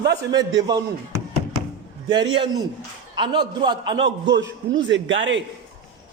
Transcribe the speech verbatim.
va se mettre devant nous, derrière nous, à notre droite, à notre gauche, pour nous égarer.